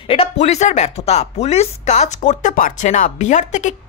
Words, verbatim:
এটা পুলিশের ব্যর্থতা, পুলিশ কাজ করতে পারছে না। বিহার থেকে